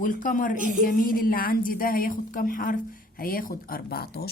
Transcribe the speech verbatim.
والقمر الجميل اللي عندي ده هياخد كام حرف؟ هياخد أربعتاشر